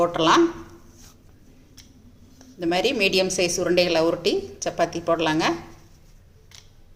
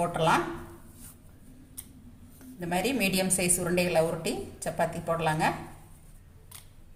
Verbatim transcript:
போட்டுடலாம். இந்த மாதிரி மீடியம் சைஸ் உருண்டைகளை உருட்டி சப்பாத்தி போடலாங்க.